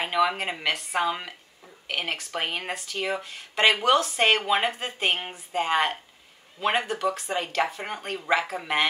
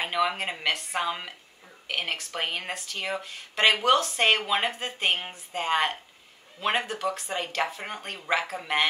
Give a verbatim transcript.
I know I'm going to miss some in explaining this to you, but I will say one of the things that, one of the books that I definitely recommend